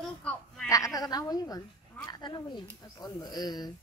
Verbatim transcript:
Tạ ta có đau với còn tạ ta nó với con mở